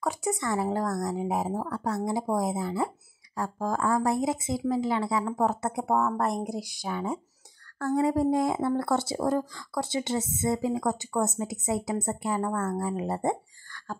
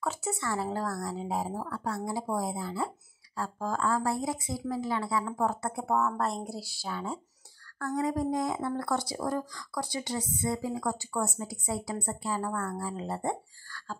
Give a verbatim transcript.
കുറച്ച് സാധനങ്ങൾ വാങ്ങാനുണ്ടായിരുന്നു. അപ്പോൾ അങ്ങനെ പോയതാണ്. അപ്പോൾ ആ ഭയങ്കര എക്സൈറ്റ്മെൻറ്റിലാണ്, കാരണം പുറത്തൊക്കെ പോകാൻ ഭയങ്കര ഇഷ്ടമാണ്. അങ്ങനെ പിന്നെ നമ്മൾ കുറച്ച് ഒരു കുറച്ച് ഡ്രസ്സ് പിന്നെ കുറച്ച് കോസ്മെറ്റിക്സ് ഐറ്റംസൊക്കെയാണ് വാങ്ങാനുള്ളത്.